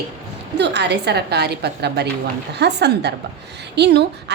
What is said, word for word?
ಇದು ಅರೆ ಸರಕಾರಿ ಪತ್ರ ಬರೆಯುವಂತಹ ಸಂದರ್ಭ. ಇನ್ನು